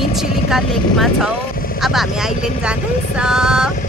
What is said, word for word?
चिलिका लेकमा छौँ। अब हामी आइल्यान्ड जाँदैछ।